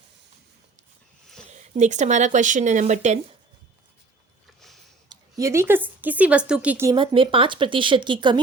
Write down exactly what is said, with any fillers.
Next हमारा question है number ten. यदि किसी वस्तु की कीमत में पाँच प्रतिशत की कमी